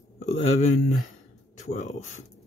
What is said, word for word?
eleven, twelve.